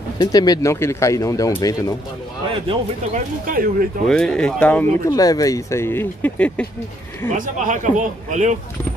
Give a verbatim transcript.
Você não tem medo não que ele caia não, deu um vento não? É, deu um vento agora e não caiu, então. Foi, tá muito leve aí isso aí. Quase a barraca, bom. Valeu.